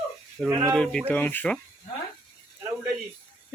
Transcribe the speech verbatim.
রুমের ভিতর অংশ।